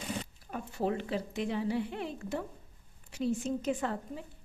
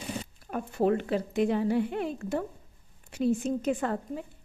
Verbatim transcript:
अब फोल्ड करते जाना है एकदम फिनिशिंग के साथ में।